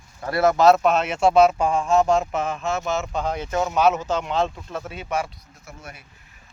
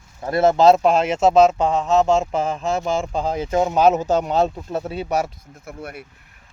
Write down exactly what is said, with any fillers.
झालेला बार पहा, याचा बार पहा, हा बार पहा, हा बार पहा, याच्यावर माल होता, माल तुटला तरी ही बार सध्या चालू आहे.